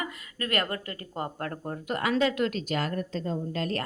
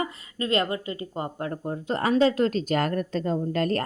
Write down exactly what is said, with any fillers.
నువ్వు ఎవరితోటి కోపడకూడదు, అందరితోటి జాగ్రత్తగా ఉండాలి.